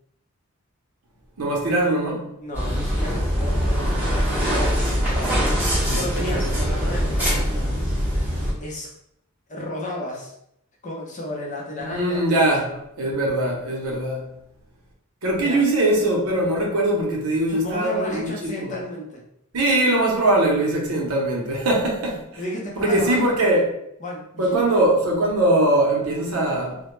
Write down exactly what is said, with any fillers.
¿No vas a tirarlo, no? No, no es rodabas con, sobre la telaraña. Mm, ya, es verdad, es verdad. Creo que yo hice eso, pero no recuerdo porque te digo, yo estaba muy chico. Accidentalmente. Sí, lo más probable lo hice accidentalmente. Porque sí, porque bueno, fue cuando, fue cuando empiezas a,